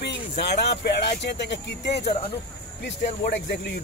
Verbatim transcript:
झाडां पेडाचें तांकां कितेंय जर अनु प्लीज टेल वॉट एक्झॅक्टली